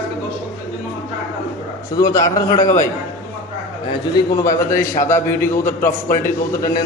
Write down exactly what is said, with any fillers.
শুধুমাত্র আঠারোশো টাকা ভাই। যদি কোনো ভাই বাজারে সাদা বিউটি কবুতর টপ কোয়ালিটির কবুতরটা নেন